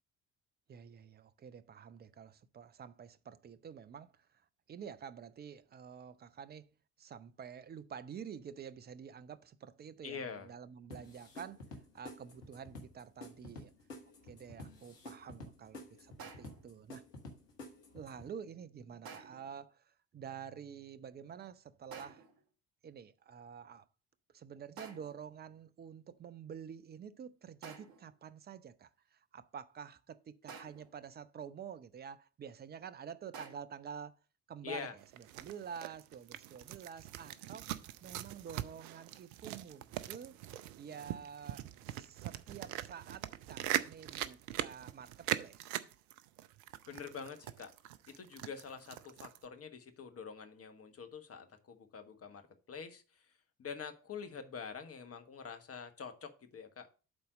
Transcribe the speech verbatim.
Ya ya ya, oke deh, paham deh kalau sepe sampai seperti itu memang ini ya Kak, berarti, eee, Kakak nih sampai lupa diri gitu ya, bisa dianggap seperti itu ya, Iya, dalam membelanjakan, eee, kebutuhan gitar tadi. Oke deh, aku paham kalau seperti itu. Nah, lalu ini gimana Kak, eee, dari bagaimana setelah ini, eee, a sebenarnya dorongan untuk membeli ini tuh terjadi kapan saja, Kak? Apakah ketika hanya pada saat promo gitu ya, biasanya kan ada tuh tanggal-tanggal kembar iya. kayak sebelas sebelas, dua belas dua belas, atau memang dorongan itu muncul ya setiap saat Kakak ini buka marketplace? Bener banget sih, Kak. Itu juga salah satu faktornya di situ, dorongannya yang muncul tuh saat aku buka-buka marketplace, dan aku lihat barang yang emang aku ngerasa cocok gitu ya, Kak.